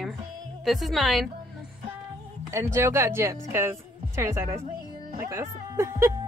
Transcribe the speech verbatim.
This is mine. And Joe got Gyp's because turn it sideways. Like this.